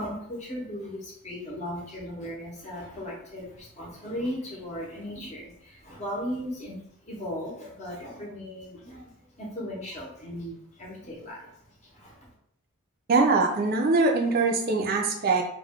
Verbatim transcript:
Um, cultural beliefs create a long-term awareness and collective responsibility toward nature. Values in- evolve but remain influential in everyday life. Yeah, another interesting aspect